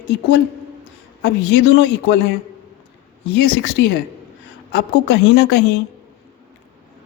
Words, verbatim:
Equal. अब ये दोनों इक्वल हैं, ये सिक्सटी है, आपको कहीं ना कहीं